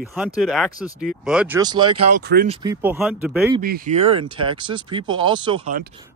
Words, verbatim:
hunted axis deer. But just like how cringe people hunt the baby here in Texas, people also hunt